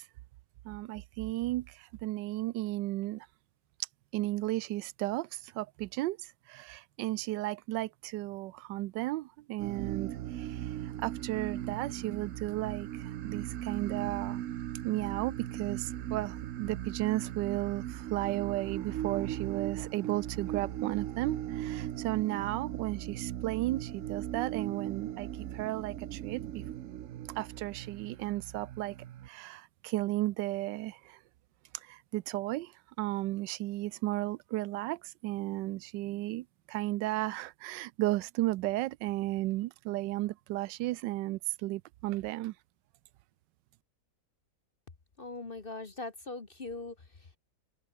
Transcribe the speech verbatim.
Um, I think the name in in English is doves or pigeons, and she liked like to hunt them. And after that, she would do like this kind of meow because well, the pigeons will fly away before she was able to grab one of them. So now, when she's playing, she does that, and when I give her like a treat, bef- after she ends up like killing the the toy. Um, she is more relaxed and she kinda goes to my bed and lay on the plushies and sleep on them. Oh my gosh, that's so cute.